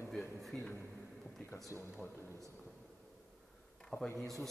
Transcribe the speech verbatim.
den wir in vielen Publikationen heute lesen können. Aber Jesus